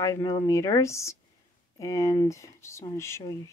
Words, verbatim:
five millimeters, and just want to show you